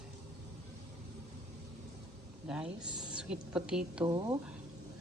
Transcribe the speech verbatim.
Guys, sweet potato.